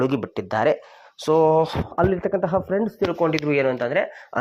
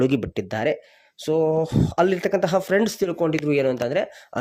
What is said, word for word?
ಹೋಗಿಬಿಟ್ಟಿದ್ದಾರೆ. So ಅಲ್ಲಿರ್ತಕ್ಕಂತಹ friends ತಿಳ್ಕೊಂಡಿದ್ರು ಏನು ಅಂತಂದರೆ